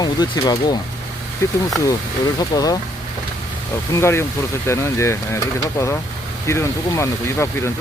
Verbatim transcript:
우드칩하고 피트무스를 섞어서 어, 분갈이 용토로 쓸 때는 이제 그렇게 섞어서 비료는 조금만 넣고 유박비료는